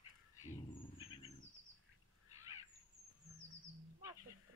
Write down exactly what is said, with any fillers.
Masz